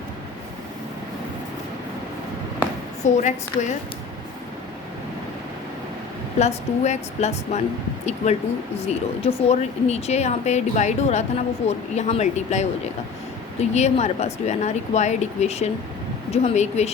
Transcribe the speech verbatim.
Four x square plus two x plus one equal to zero. जो four नीचे यहाँ पे डिवाइड हो रहा था ना, वो फोर यहाँ मल्टीप्लाई हो जाएगा। तो ये हमारे पास जो है ना रिक्वायर्ड इक्वेशन, जो हमें इक्वेशन